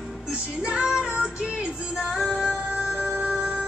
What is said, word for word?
失う絆